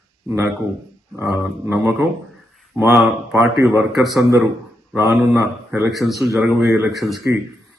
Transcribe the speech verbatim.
నాకు నమ్మకం. మా పార్టీ వర్కర్స్ అందరూ రానున్న ఎలక్షన్స్, జరగబోయే ఎలక్షన్స్కి